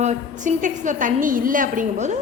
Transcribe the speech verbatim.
சின்டெக்ஸில் தண்ணி இல்லை அப்படிங்கும்போது